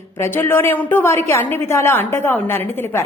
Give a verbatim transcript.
ప్రజల్లోనే ఉంటూ వారికి అన్ని విధాలా అండగా ఉన్నారని తెలిపారు.